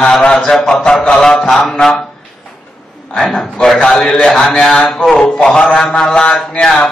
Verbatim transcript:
राजा पत्थरकला थाम्न हैन गोर्खालीले हानेको पहरामा लाग्ने